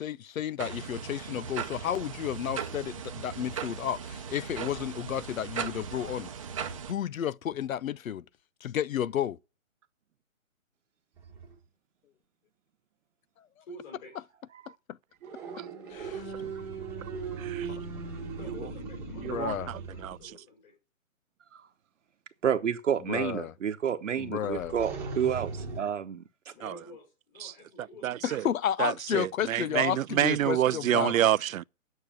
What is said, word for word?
say, saying that if you're chasing a goal, so how would you have now set it th- that midfield up if it wasn't Ugarte that you would have brought on? Who would you have put in that midfield to get you a goal? Bruh. Bro, we've got Maynard, we've got Maynard, we've got who else? Um, oh, that, that's it. I that's asked you a question. May, Maynard, Maynard was the only option.